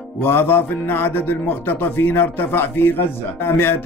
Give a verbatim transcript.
وأضاف أن عدد المختطفين ارتفع في غزة مئة